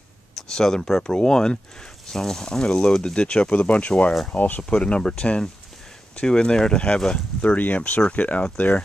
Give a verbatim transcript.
Southern Prepper one. So I'm, I'm going to load the ditch up with a bunch of wire. Also put a number ten two in there to have a thirty amp circuit out there.